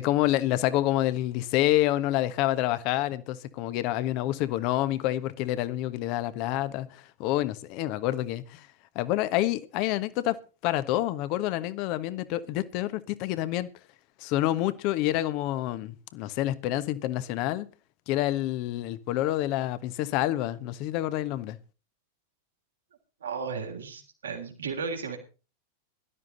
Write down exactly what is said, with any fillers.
cómo la, la sacó como del liceo, no la dejaba trabajar, entonces como que era, había un abuso económico ahí porque él era el único que le daba la plata. Uy, no sé, me acuerdo que... ah, bueno, hay, hay anécdotas para todos. Me acuerdo la anécdota también de, otro- de este otro artista que también sonó mucho y era como, no sé, la Esperanza Internacional, que era el, el pololo de la princesa Alba. No sé si te acordáis el nombre. No, es, es- yo creo que si me,